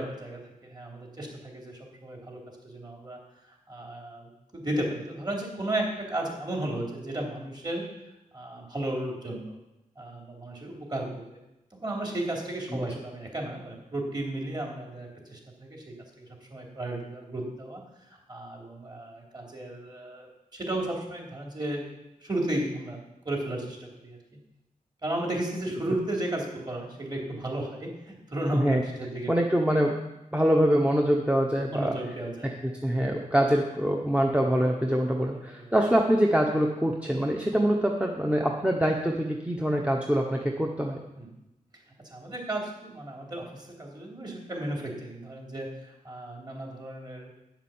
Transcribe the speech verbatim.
জায়গা থেকে হ্যাঁ, আমাদের চেষ্টা থাকে যে সবসময় ভালো কাজটা যেন আমরা আ দিতে পারি। তো ধরা যাক কোনো একটা কাজ এমন হলো যে যেটা মানুষের আ ভালোর জন্য আ বা মানুষের উপকার করবে। তখন আমরা সেই কাজটাকে সবাই শুধু আমি একা না, মানে পুরো টিম মিলিয়ে আমাদের একটা চেষ্টা থাকে সেই কাজটাকে সবসময় প্রায়োরিটি দেওয়া, গুরুত্ব দেওয়া। আ এবং আ কাজের আ সেটাও সবসময় ধরেন যে শুরুতেই আমরা করে ফেলার চেষ্টা করি আরকি। কারণ আমরা দেখেছি যে শুরুতে যে কাজগুলো করা হয় সেগুলো একটু ভালো হয় তুলনামূলক হ্যাঁ, শেষের দিকে। মানে একটু মানে ভালোভাবে মনোযোগ দেওয়া যায় বা মনোযোগ দেওয়া যায়। একটা হচ্ছে হ্যাঁ, কাজের ক মানটাও ভালো হয় আপনি যেমনটা বললেন। তো আসলে আপনি যে কাজগুলো করছেন মানে সেটা মূলত আপনার মানে আপনার দায়িত্ব থেকে কি ধরনের কাজগুলো আপনাকে করতে হয়? হুম। আচ্ছা আমাদের কাজ মানে আমাদের অফিসের কাজ যদি বলি সেটা একটা ম্যানুফ্যাকচারিং ধরেন যে আ নানা ধরনের